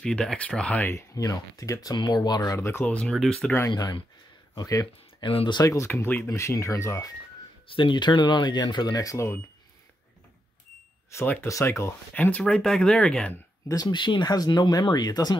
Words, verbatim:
feed it extra high, you know, to get some more water out of the clothes and reduce the drying time. Okay, and then the cycle's complete, the machine turns off. So then you turn it on again for the next load. Select the cycle, and it's right back there again. This machine has no memory. It doesn't